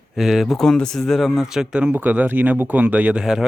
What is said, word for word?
Ee, bu konuda sizlere anlatacaklarım bu kadar. Yine bu konuda ya da herhangi